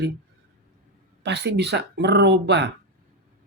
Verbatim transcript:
pasti bisa merubah